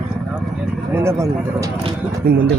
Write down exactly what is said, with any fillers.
ಮುಂದೆ ಬಂದಿದ್ರು ನಿಮ್ಮ ಮುಂದೆ